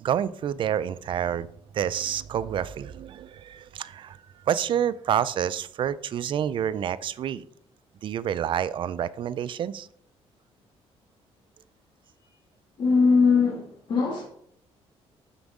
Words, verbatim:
going through their entire discography. What's your process for choosing your next read? Do you rely on recommendations? Mm, most